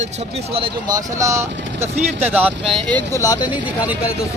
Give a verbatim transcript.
छब्बीस वाले जो माशाल्लाह कसीर तादाद में हैं, एक दो लाटें नहीं दिखानी पहले दोस्तों।